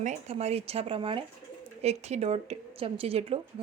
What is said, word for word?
તમે તમારી ઈચ્છા પ્રમાણે એકથી દોઢ ચમચી જેટલું